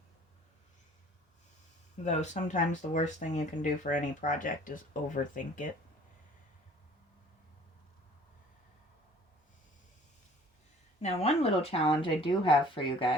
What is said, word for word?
Though sometimes the worst thing you can do for any project is overthink it. Now, one little challenge I do have for you guys